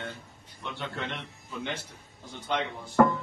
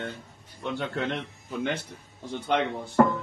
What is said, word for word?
Hvor vi så kører ned på den næste, og så trækker vi os.